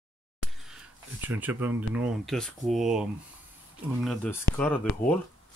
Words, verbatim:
Deci începem din nou un test cu o lumină de scară de hol.